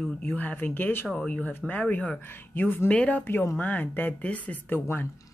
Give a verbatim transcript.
you, you have engaged her or you have married her, you've made up your mind that this is the one.